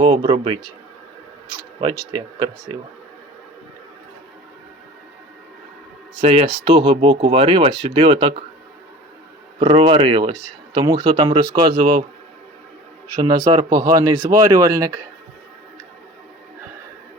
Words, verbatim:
обробити. Бачите, як красиво. Це я з того боку варив, а сюди отак проварилось. Тому хто там розказував, що Назар поганий зварювальник,